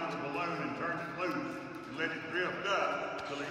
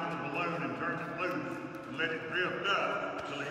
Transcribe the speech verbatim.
to balloon and turn it loose and let it drift up till it